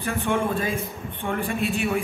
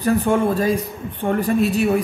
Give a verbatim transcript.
Solve हो जाए, solution easy हो।